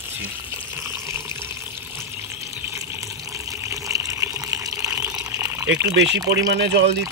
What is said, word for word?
Sì. একটু বেশি পরিমাণে জল দিতে